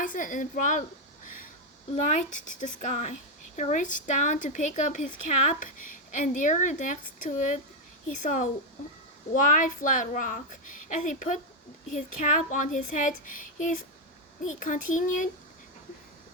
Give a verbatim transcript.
and brought light to the sky. He reached down to pick up his cap, and there next to it he saw a wide flat rock. As he put his cap on his head, he, he continued